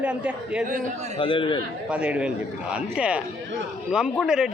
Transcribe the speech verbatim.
అంతే ఏది పదిహేడు వేలు పదిహేడు వేలు చెప్పిన అంతే. నువ్వు అమ్ముకుంటే రేట్